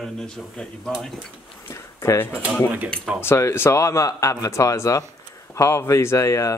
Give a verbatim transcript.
Earners that'll get you by. Okay. I want to get involved. So, so I'm an advertiser. Harvey's a. Uh,